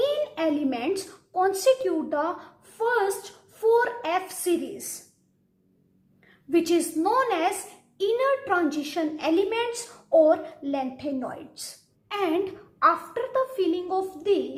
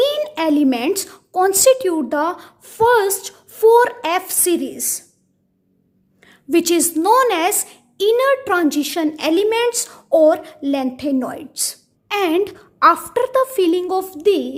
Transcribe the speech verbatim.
fourteen elements constitute the first four F series, which is known as inner transition elements or lanthanoids. And after the filling of these